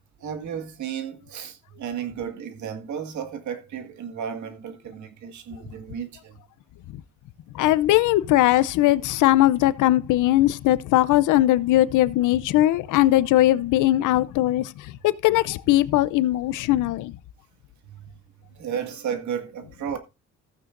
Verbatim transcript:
Have you seen any good examples of effective environmental communication in the media? I've been impressed with some of the campaigns that focus on the beauty of nature and the joy of being outdoors. It connects people emotionally. That's a good approach.